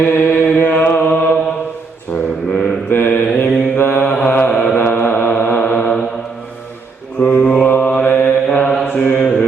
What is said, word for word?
젊을 때 힘다하라 구원의 값을